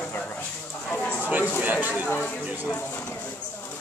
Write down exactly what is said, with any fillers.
Wait till we actually use it.